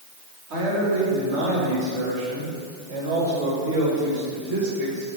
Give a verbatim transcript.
I haven't been to non-English version and also appeal to statistics